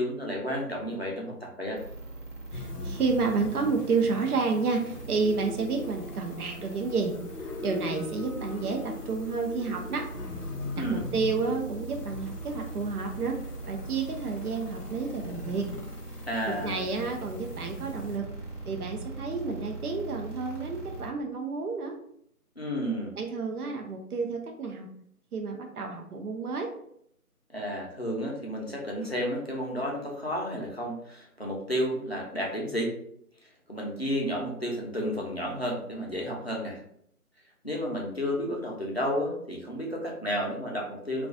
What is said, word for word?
nó lại quan trọng như vậy trong học tập vậy anh? Khi mà bạn có mục tiêu rõ ràng nha, thì bạn sẽ biết mình cần đạt được những gì. Điều này sẽ giúp bạn dễ tập trung hơn khi học đó. Đặt mục tiêu đó cũng giúp bạn lập kế hoạch phù hợp nữa và chia cái thời gian hợp lý cho từng việc. Việc À, này á, còn giúp bạn có động lực vì bạn sẽ thấy mình đang tiến gần hơn đến kết quả mình mong muốn nữa. ừm, Bạn thường á, đặt mục tiêu theo cách nào khi mà bắt đầu học một môn mới? à, thường á, thì mình xác định xem á, cái môn đó nó có khó hay là không và mục tiêu là đạt điểm gì. Còn mình chia nhỏ mục tiêu thành từng phần nhỏ hơn để mà dễ học hơn nè. Nếu mà mình chưa biết bắt đầu từ đâu á, thì không biết có cách nào để mà đặt mục tiêu nó